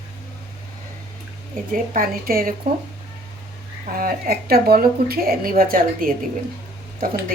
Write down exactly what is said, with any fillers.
এই যে পানিটা এরকম, আর একটা বলক উঠিয়ে নিভা চাল দিয়ে দিবেন, তখন